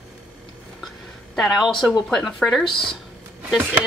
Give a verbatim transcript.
that I also will put in the fritters. This